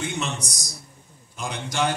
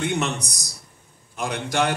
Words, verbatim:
three months, our entire